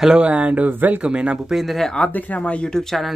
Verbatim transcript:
Hello and welcome, मैं नाम भूपेंद्र है। आप देख रहे हैं हमारा यूट्यूब चैनल